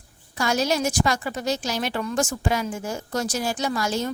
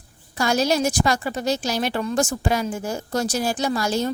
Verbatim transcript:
காலையில் எழுந்திரிச்சு பார்க்குறப்பவே கிளைமேட் ரொம்ப சூப்பராக இருந்தது. கொஞ்ச நேரத்தில் மழையும்